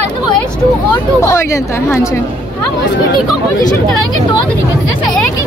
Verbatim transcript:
वो H two O two हो जाता है। हाँ जी, हम उसकी डिकम्पोजिशन कराएंगे दो तरीके से, जैसे एक